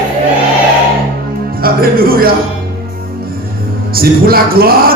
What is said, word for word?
Alléluia. C'est pour la gloire